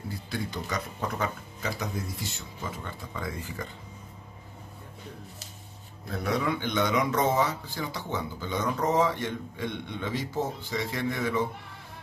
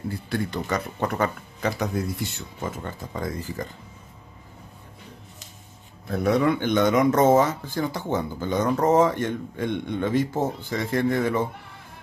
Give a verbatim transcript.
distrito, cuatro, cuatro cartas de edificio, cuatro cartas para edificar. El ladrón, el ladrón roba, pero si no está jugando, el ladrón roba y el, el, el obispo se defiende de los